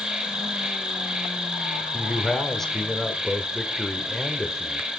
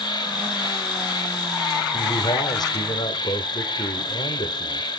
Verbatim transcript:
He has given up both victory and defeat.